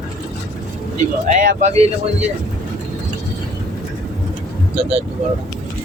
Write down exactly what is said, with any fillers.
Diba? Eh, pag-ilo ko dyan. Tata, diba?